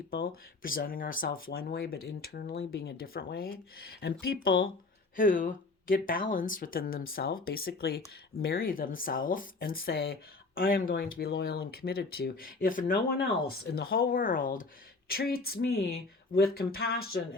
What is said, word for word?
people presenting ourselves one way, but internally being a different way. And people who get balanced within themselves, basically marry themselves and say, I am going to be loyal and committed to. If no one else in the whole world treats me with compassion